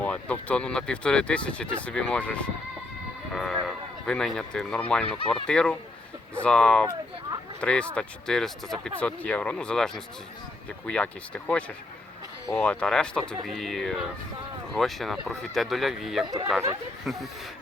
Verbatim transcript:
От, тобто ну, на півтори тисячі ти собі можеш е, винайняти нормальну квартиру за триста, чотириста, за п'ятсот євро, ну в залежності яку якість ти хочеш. От, а решта тобі гроші на профіте доляві, як то кажуть.